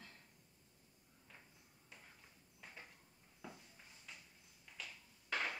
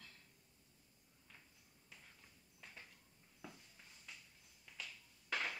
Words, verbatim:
(no speech)